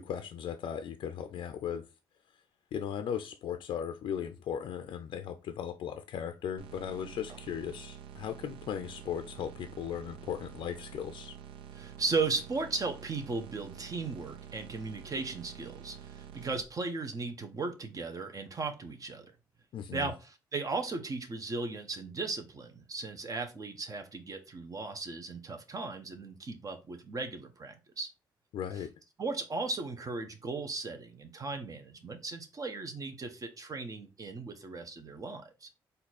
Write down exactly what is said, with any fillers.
questions I thought you could help me out with. You know, I know sports are really important and they help develop a lot of character, but I was just curious, how can playing sports help people learn important life skills? So sports help people build teamwork and communication skills because players need to work together and talk to each other. Mm-hmm. Now, they also teach resilience and discipline since athletes have to get through losses and tough times and then keep up with regular practice. Right. Sports also encourage goal setting and time management since players need to fit training in with the rest of their lives.